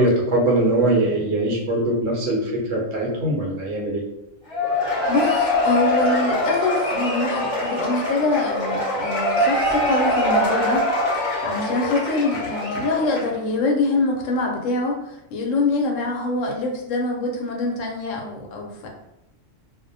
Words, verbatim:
يتقبّل إن هو ي يعيش برضه بنفس الفكرة بتاعتهم والّا يعمل إيه؟ بُص، هو للأسف هي هتبقى محتاجة آآ شخص قوي في الموضوع ده، علشان خاطر يعني لا يقدر يواجه المجتمع بتاعه، يقول لهم يا جماعة هو اللبس ده موجود في مدن تانية أو أو في